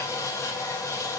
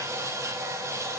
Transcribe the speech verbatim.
(no speech)